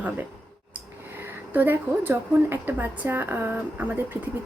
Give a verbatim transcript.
হবে। তো দেখো, যখন একটা বাচ্চা আমাদের পৃথিবীতে